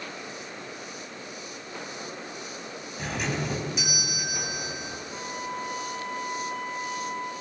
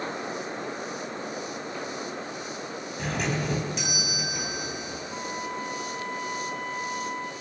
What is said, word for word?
(no speech)